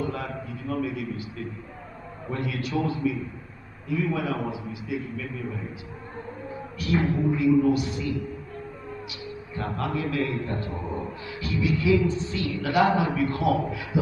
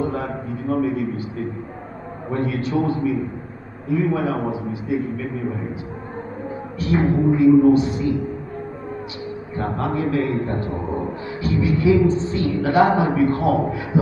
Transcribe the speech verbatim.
that he did not make a mistake. When he chose me, even when I was mistaken, he made me right. He who knew no sin, he became sin that I might become the